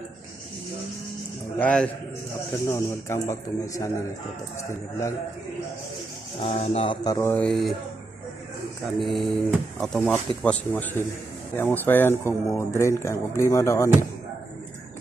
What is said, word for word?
Hello guys, good afternoon. Welcome back to my channel, Totox Daily Vlog. Uh, Nakaparoy kaming automatic washing machine. Kaya mo sayan kung mo drain kaya problema daw ani.